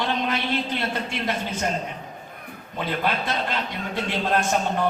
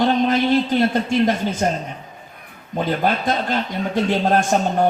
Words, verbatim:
Orang Melayu itu yang tertindas misalnya. Mau dia Batak kan, yang penting dia merasa menolak.